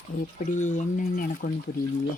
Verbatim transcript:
எப்படி என்னன்னு எனக்கு ஒன்றும் புரியலையே.